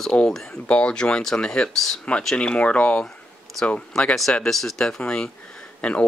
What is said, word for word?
old ball joints on the hips much anymore at all. So like I said, this is definitely an old